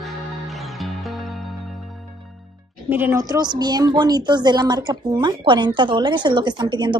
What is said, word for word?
Miren, otros bien bonitos de la marca Puma, cuarenta dólares es lo que están pidiendo